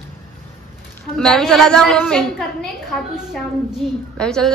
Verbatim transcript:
मैं भी चला जाऊँ मम्मी करने खाटू श्याम जी। मैं भी चला